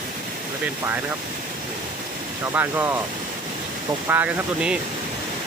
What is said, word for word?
และเป็นฝายนะครับชาวบ้านก็ตกปลากันครับตัวนี้